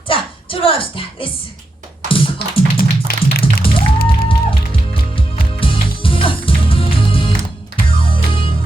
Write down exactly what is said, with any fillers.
자, 출발합시다. 레슨.